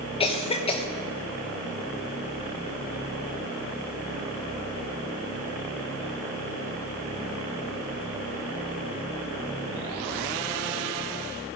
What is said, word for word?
(no speech)